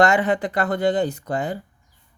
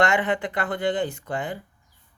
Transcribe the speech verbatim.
square है तो क्या हो जाएगा, स्क्वायर